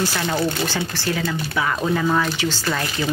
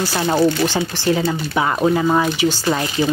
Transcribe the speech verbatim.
Sana ubusan po sila ng baon na mga juice like yung